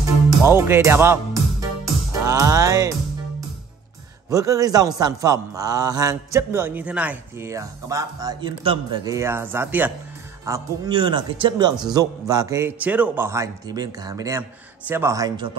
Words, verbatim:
Ok đẹp không? Đấy. Với các cái dòng sản phẩm à, hàng chất lượng như thế này thì à, các bác à, yên tâm về cái à, giá tiền à, cũng như là cái chất lượng sử dụng và cái chế độ bảo hành thì bên cửa hàng bên em sẽ bảo hành cho